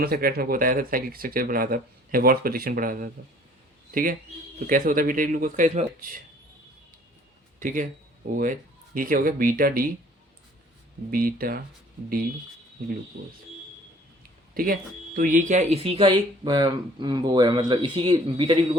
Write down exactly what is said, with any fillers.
Secrets में बताया था साइक्लिक स्ट्रक्चर बढ़ाता है, हेवॉर्स पोजीशन बढ़ाता था, ठीक है। तो कैसे होता है बीटा डी ग्लूकोज का, इसमें ठीक है ओ एच, ये क्या हो गया beta D beta D glucose, ठीक है। तो ये क्या है, इसी का एक वो है, मतलब इसी की बीटा डी ग्लूकोज